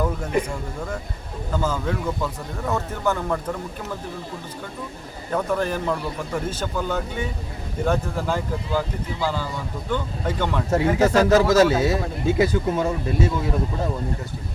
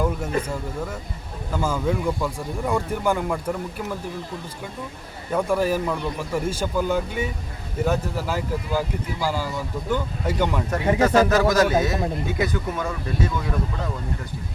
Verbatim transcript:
ರಾಹುಲ್ ಗಾಂಧಿ ಸಾಹೇಬ್ ಇದ್ದಾರೆ, ನಮ್ಮ ವೇಣುಗೋಪಾಲ್ ಸರ್ ಇದ್ದಾರೆ, ಅವ್ರು ತೀರ್ಮಾನ ಮಾಡ್ತಾರೆ. ಮುಖ್ಯಮಂತ್ರಿಗಳನ್ನ ಕುಂಡಿಸ್ಕೊಂಡು ಯಾವ ಥರ ಏನು ಮಾಡಬೇಕು ಅಂತ ರೀಶಫಲ್ ಆಗಲಿ ಈ ರಾಜ್ಯದ ನಾಯಕತ್ವ ಆಗಲಿ ತೀರ್ಮಾನ ಆಗುವಂಥದ್ದು ಹೈಕಮಾಂಡ್. ಸರ್, ಇಂಥ ಸಂದರ್ಭದಲ್ಲಿ ಡಿ ಕೆ ಶಿವಕುಮಾರ್ ಅವರು ಡೆಲ್ಲಿಗೆ ಹೋಗಿರೋದು ಕೂಡ ಒಂದು ಇಂಟ್ರೆಸ್ಟ್ ಇದೆ.